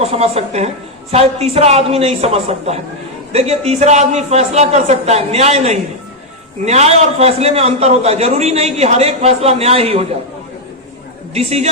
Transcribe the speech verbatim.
समझ सकते हैं, शायद तीसरा आदमी नहीं समझ सकता है। देखिए, तीसरा आदमी फैसला कर सकता है, न्याय नहीं। न्याय और फैसले में अंतर होता है। जरूरी नहीं कि हर एक फैसला न्याय ही हो जाए। डिसीजन